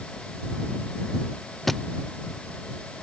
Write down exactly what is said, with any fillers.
(no speech)